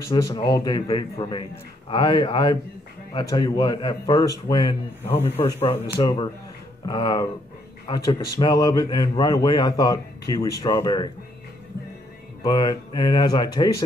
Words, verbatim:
This an all-day vape for me. I, I I tell you what, at first when the homie first brought this over, uh, I took a smell of it and right away I thought kiwi strawberry. But, and as I tasted